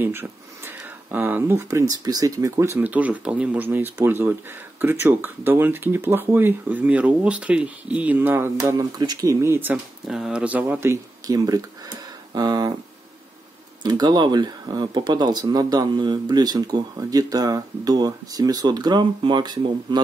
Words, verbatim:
меньше. А, ну, в принципе, с этими кольцами тоже вполне можно использовать. Крючок довольно-таки неплохой, в меру острый, и на данном крючке имеется а, розоватый кембрик. А, Голавль попадался на данную блесенку где-то до семисот грамм максимум. На